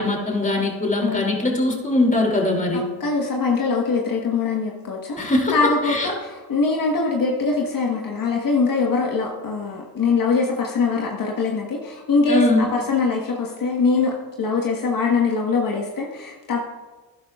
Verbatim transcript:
మతం గాని, కులం కానీ ఇట్లా చూస్తూ ఉంటారు కదా మరి. పక్కా చూస్తారు. మా ఇంట్లో లవ్‌కి వ్యతిరేకం గూడా అని చెప్పుకోవచ్చు. కాకపోతే నేనంటూ ఒకటి గట్టిగా ఫిక్స్ అయ్యాననమాట. నా లైఫ్‌లో ఇంకా ఎవరు లవ్ ఆహ్, నేను లవ్ చేసే పర్సన్ ఎవరు నాకు దొరకలేదు నాకి. ఇన్‌కేస్ హ్మ్. ఆ పర్సన్ నా లైఫ్‌లోకొస్తే, నేను లవ్ చేస్తే, వాడు నన్ను లవ్‌లో పడేస్తే తప్